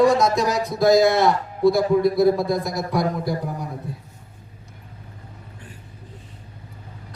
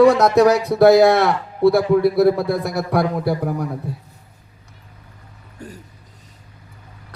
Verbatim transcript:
नातेवाईक सुद्धा या उदा पूर्णिंगोरी मतदारसंघात फार मोठ्या प्रमाणात आहे.